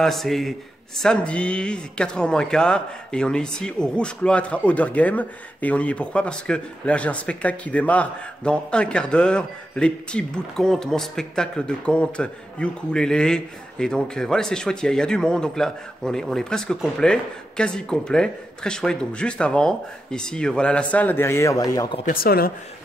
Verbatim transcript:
C'est samedi, quatre heures moins quart, et on est ici au Rouge Cloître à Auderghem. Et on y est pourquoi? Parce que là j'ai un spectacle qui démarre dans un quart d'heure, les petits bouts de conte, mon spectacle de conte ukulélé. Et donc voilà, c'est chouette, il y, a, il y a du monde, donc là on est, on est presque complet, quasi complet, très chouette. Donc juste avant, ici voilà la salle, derrière bah, il n'y a encore personne, hein.